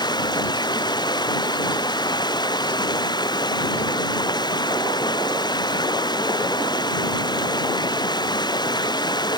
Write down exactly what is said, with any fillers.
(no speech)